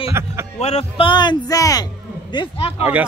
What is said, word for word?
Where the fun's at? This I got